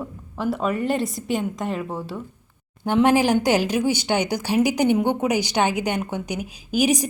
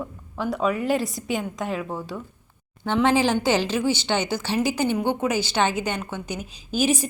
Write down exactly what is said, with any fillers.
ಒಂದು ಒಳ್ಳೆ ರೆಸಿಪಿ ಅಂತ ಹೇಳ್ಬೋದು. ನಮ್ಮ ಮನೇಲಂತೂ ಎಲ್ರಿಗೂ ಇಷ್ಟ ಆಯಿತು. ಖಂಡಿತ ನಿಮಗೂ ಕೂಡ ಇಷ್ಟ ಆಗಿದೆ ಅನ್ಕೊತೀನಿ. ಈ ರೆಸಿಪಿ